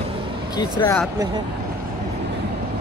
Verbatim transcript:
खींच रहा है, हाथ में है।